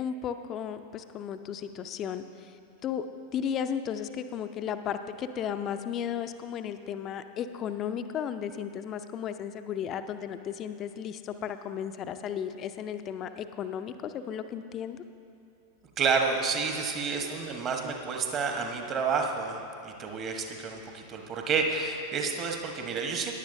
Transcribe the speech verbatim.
un poco pues como tu situación. ¿Tú dirías entonces que como que la parte que te da más miedo es como en el tema económico, donde sientes más como esa inseguridad, donde no te sientes listo para comenzar a salir? ¿Es en el tema económico, según lo que entiendo? Claro, sí, sí, sí, es donde más me cuesta a mi trabajo y te voy a explicar un poquito el por qué. Esto es porque, mira, yo siempre